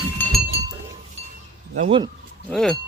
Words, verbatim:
น้ำวุ้นเออ